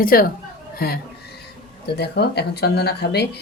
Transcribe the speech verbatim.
বুঝেছো? হ্যাঁ, তো দেখো এখন চন্দনা খাবে।